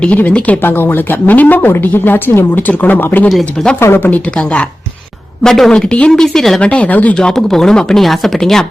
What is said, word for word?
Degree வந்து கேட்பாங்க. உங்களுக்கு மினிமம் ஒரு டிகிரினாச்சும் நீங்க முடிச்சிருக்கணும் அப்படிங்கிற எலிஜிபிள் தான் ஃபாலோ பண்ணிட்டு இருக்காங்க. பட் உங்களுக்கு டிஎன்பிஎஸ்சி ரெலவெண்டா ஏதாவது ஜாபுக்கு போகணும் அப்படின்னு ஆசைப்பட்டீங்க